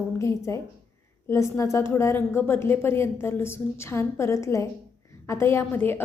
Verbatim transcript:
लावून घ्यायचा आहे। लसणाचा थोडा रंग बदलेपर्यंत लसूण छान परतला आहे। आता यामध्ये